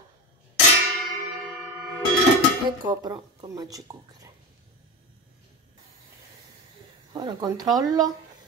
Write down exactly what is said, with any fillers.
e copro con Magic Cooker. Ora controllo